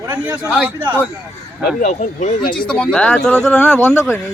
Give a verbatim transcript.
চলো চলো, হ্যাঁ বন্ধ করে